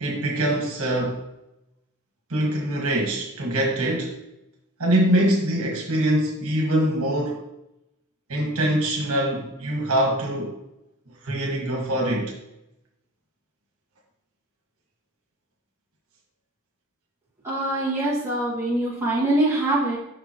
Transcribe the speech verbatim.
it becomes a pilgrimage to get it, and it makes the experience even more intentional. You have to really go for it. Uh, yes, uh, when you finally have it,